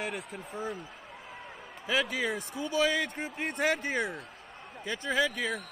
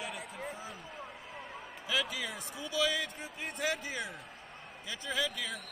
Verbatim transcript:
Head is confirmed. Headgear. Schoolboy age group needs headgear. Get your headgear.